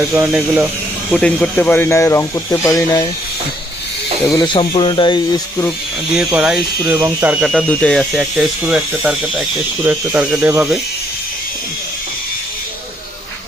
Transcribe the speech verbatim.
তার কারণে এগুলো পুটিং করতে পারি না, রং করতে পারি না। এগুলো সম্পূর্ণটাই স্ক্রু দিয়ে করা, স্ক্রু এবং তার কাটা দুটোই আছে, একটা স্ক্রু একটা তার কাটা, একটা স্ক্রু একটা তার কাটা এভাবে।